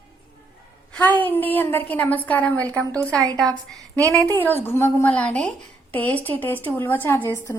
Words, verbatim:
Hi అండి, అందరికీ నమస్కారం. Welcome to Sai talks. నేనైతే ఈరోజు గుమగుమలాడే టేస్టీ టేస్టీ ఉల్వచారు చేస్తున్నాను.